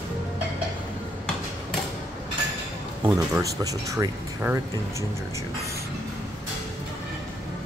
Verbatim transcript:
Oh, and a very special treat, carrot and ginger juice.